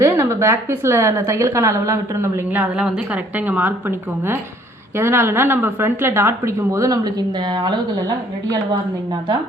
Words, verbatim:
நம்ம பேக் பீஸில் அந்த தையலுக்கான அளவுலாம் விட்டுருந்தோம் இல்லைங்களா, அதெல்லாம் வந்து கரெக்டாக இங்கே மார்க் பண்ணிக்கோங்க. எதனாலனா நம்ம ஃப்ரண்ட்டில் டாட் பிடிக்கும்போது நம்மளுக்கு இந்த அளவுகள் எல்லாம் ரெடி அளவாக இருந்தீங்கன்னா தான்